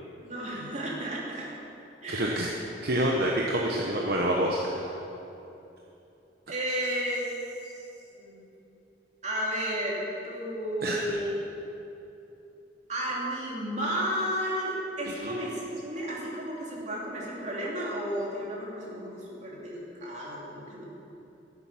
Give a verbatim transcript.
Pero, ¿qué qué onda? ¿Qué cómo se llama? Bueno, vamos. Es, a ver, tu animal es Ujú. comestible, así como que se pueda comer sin problema, o tiene una preparación como que súper delicada, como que no.